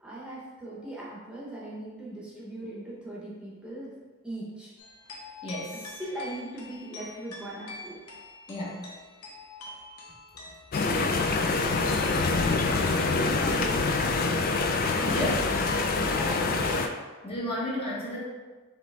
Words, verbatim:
I have thirty apples and I need to distribute into thirty people each. But Yes. still, I need to be left with one apple. Yeah. Do you want me to answer